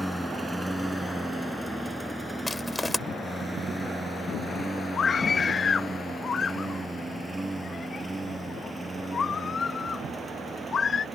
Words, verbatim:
(no speech)